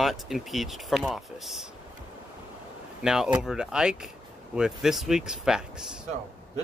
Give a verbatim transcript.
not impeached from office. Now over to Ike with this week's facts. So.